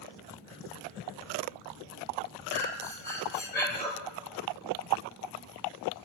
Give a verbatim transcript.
(no speech)